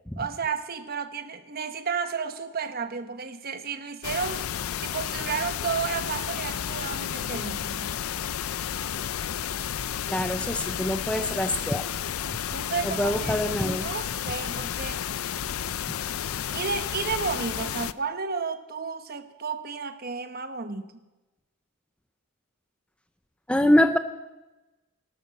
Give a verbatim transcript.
O sea, sí, pero tiene, necesitan hacerlo súper rápido, porque dice, si lo hicieron, si configuraron todo horas para eso, ya no van a tener. Claro, eso sí, tú lo puedes rastrear. Lo puedes buscar de nuevo. No sé, porque... ¿Y de, y de bonito? O sea, ¿cuál de los dos tú, se, tú opinas que es más bonito? A mí me parece